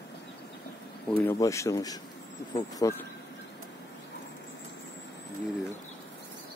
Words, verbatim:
oyuna başlamış. Ufak ufak geliyor.